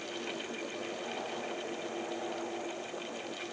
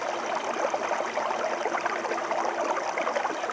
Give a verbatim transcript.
(no speech)